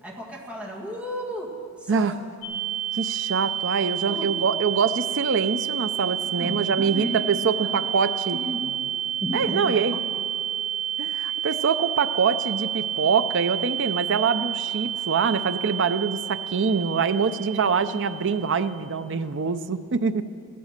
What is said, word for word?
Aí qualquer fala era uh! Ah, que chato. Ai, eu, já, eu, eu gosto de silêncio na sala de cinema, já me irrita a pessoa com pacote. É, não, e aí? A pessoa com pacote de pipoca, eu até entendo, mas ela abre um chips lá, né? Faz aquele barulho do saquinho, aí um monte de embalagem abrindo. Ai, me dá um nervoso.